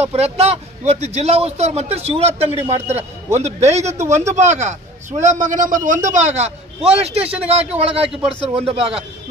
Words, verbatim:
ಪ್ರಯತ್ನ ಇವತ್ತು ಜಿಲ್ಲಾ ಉಸ್ತುವಾರಿ ಮಂತ್ರಿ ಶಿವರಾಜ್ ತಂಗಡಿ ಮಾಡ್ತಾರೆ. ಒಂದು ಬೇಯ್ದದ್ದು ಒಂದು ಭಾಗ, ಸುಳೆ ಮಗನ ಒಂದು ಭಾಗ, ಪೊಲೀಸ್ ಸ್ಟೇಷನ್ಗೆ ಹಾಕಿ ಒಳಗಾಕಿ ಬಡಿಸೋರು ಒಂದು ಭಾಗ.